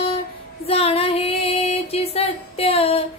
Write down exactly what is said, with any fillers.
जाण हेची सत्य